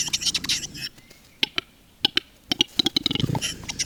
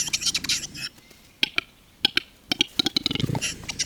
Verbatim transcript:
(no speech)